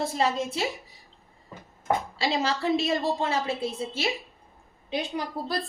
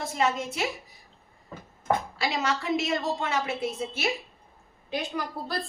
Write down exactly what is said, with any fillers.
સરસ લાગે છે અને માખણ ડી હલવો પણ આપણે કહી શકીએ. ટેસ્ટમાં ખૂબ જ